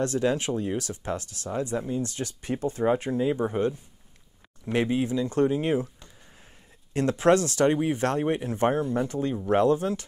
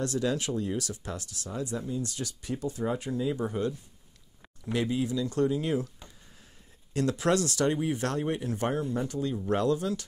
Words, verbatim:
residential use of pesticides. That means just people throughout your neighborhood, maybe even including you. In the present study, we evaluate environmentally relevant